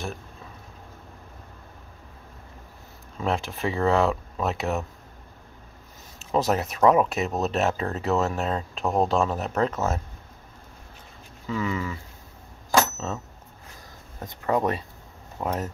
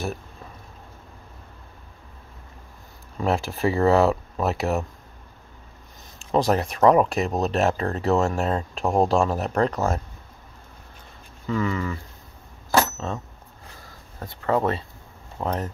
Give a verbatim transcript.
it. I'm gonna have to figure out like a almost like a throttle cable adapter to go in there to hold on to that brake line. Hmm. Well, that's probably why